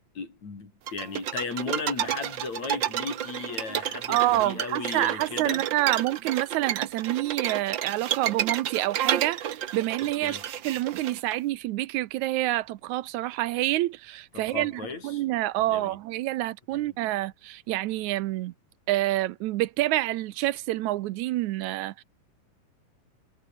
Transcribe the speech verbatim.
يعني تيمُّنًا بحد قريب ليكِ، حد آه، بتحبيه حاسة أوي حاسة إن كده؟ أنا ممكن مثلًا أسمّيه علاقة بمامتي أو حاجة، بما إن هي إمم. الشخص اللي ممكن يساعدني في الbakery وكده، هي طبخها بصراحة هايل، فهي طبخها اللي كويس؟ هتكون آه، جميل، هي اللي هتكون جميل. يعني آمم، آآ، بتتابع الchefs الموجودين